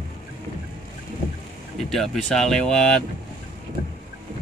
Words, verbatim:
tidak bisa lewat